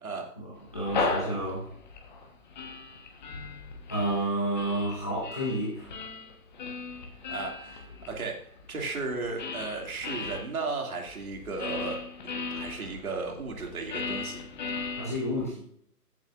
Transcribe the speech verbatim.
呃，嗯，想想，嗯，好，可以。啊 ，OK， 这是呃是人呢，还是一个还是一个物质的一个东西？它是一个物体。